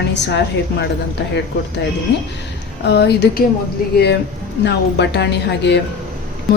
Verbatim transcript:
ಸಾರು ಹೇಗೆ ಮಾಡೋದಂತ ಹೇಳ್ಕೊಡ್ತಾ ಇದ್ದೀನಿ. ಇದಕ್ಕೆ ಮೊದಲಿಗೆ ನಾವು ಬಟಾಣಿ ಹಾಗೆ